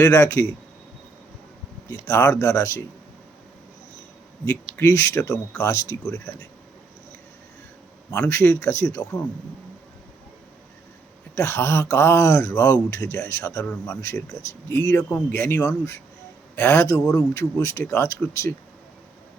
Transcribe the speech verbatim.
রাখে যে তার দ্বারা সে নিকৃষ্টতম কাজটি করে ফেলে। মানুষের কাছে তখন একটা হাহাকার রব উঠে যায় সাধারণ মানুষের কাছে, যে এইরকম জ্ঞানী মানুষ এত বড় উঁচু পোস্টে কাজ করছে,